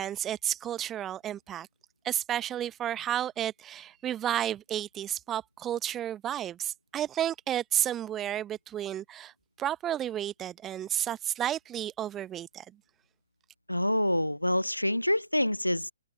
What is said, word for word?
sense its cultural impact, especially for how it revived eighties pop culture vibes. I think it's somewhere between properly rated and s- slightly overrated. Oh, well, Stranger Things is